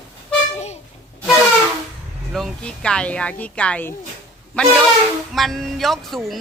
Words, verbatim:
ลงขี้ไก่ค่ะขี้ไก่มันยกมันยกสูง